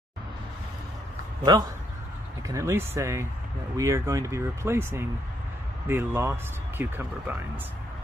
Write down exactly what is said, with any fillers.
Well, I can at least say that we are going to be replacing the lost cucumber vines.